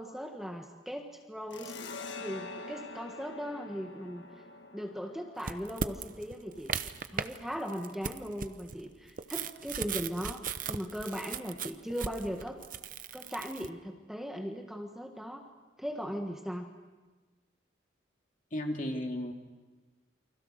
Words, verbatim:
concert là Skate Rose. Thì cái concert đó thì mình được tổ chức tại Global City thì chị thấy khá là hoành tráng luôn và chị thích cái chương trình đó. Nhưng mà cơ bản là chị chưa bao giờ có có trải nghiệm thực tế ở những cái concert đó. Thế còn em thì sao? Em thì